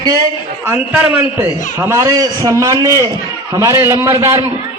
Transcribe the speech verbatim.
के अंतर मन पे हमारे सम्मान्य हमारे लंबरदार